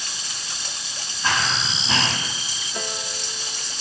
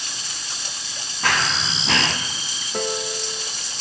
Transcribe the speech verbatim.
(no speech)